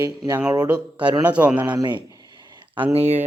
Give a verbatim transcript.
ഞങ്ങളോട് കരുണ തോന്നണമേ. അങ്ങയെ